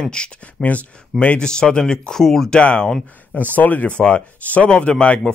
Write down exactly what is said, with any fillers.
means made it suddenly cool down and solidify. Some of the magma